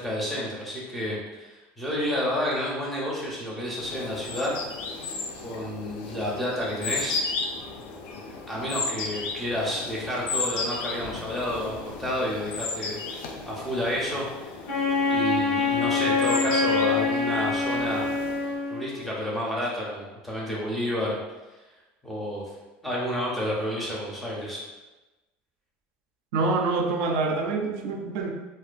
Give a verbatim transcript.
del centro, así que yo diría la verdad que no es buen negocio si lo querés hacer en la ciudad con la plata que tenés, a menos que quieras dejar todo lo demás que habíamos hablado al costado y dedicarte a full a eso y no sé, en todo caso alguna zona turística pero más barata, justamente Bolívar o alguna otra de la provincia de Buenos Aires. No, no, toma, la verdad me, me,